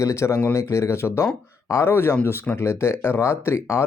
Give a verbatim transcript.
గెలిచే రంగుల్ని క్లియర్గా చూద్దాం. ఆరవ జాము చూసుకున్నట్లయితే రాత్రి ఆరు